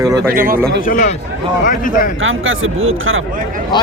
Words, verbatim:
এগুলোটাকে এগুলো কাম কাছে বহুত খারাপ।